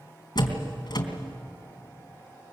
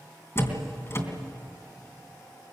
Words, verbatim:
(no speech)